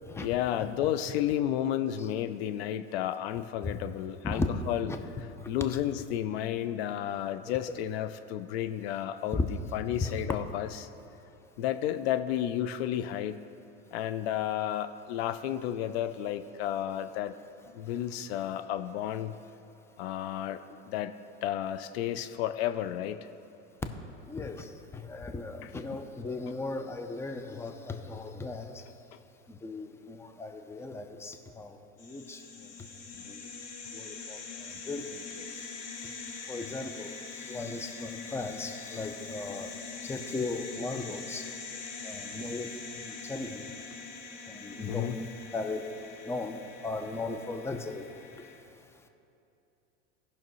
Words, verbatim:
Yeah, those silly moments made the night uh, unforgettable. Alcohol loosens the mind uh, just enough to bring uh, out the funny side of us that that we usually hide, and uh, laughing together like uh, that builds uh, a bond uh, that uh, stays forever, right? Yes, and uh, you know, the more I learn about alcohol brands, the more I realize how huge the world of uh, drinking is. For example, wines from France like uh, Chetio Margaux, uh, Moet Chandon, and Dom Mm-hmm. Perignon are known for luxury.